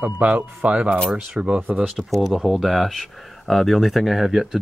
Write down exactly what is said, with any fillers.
about five hours for both of us to pull the whole dash. Uh, the only thing I have yet to